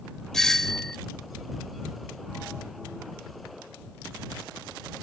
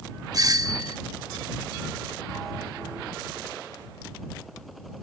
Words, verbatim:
(no speech)